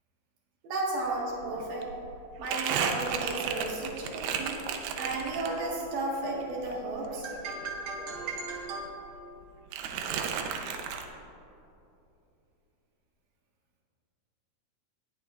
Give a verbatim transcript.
That sounds perfect. My family makes a recipe chutney, and we always stuff it with the herbs.